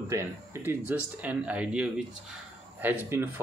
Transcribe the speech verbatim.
Then it is just an idea which has been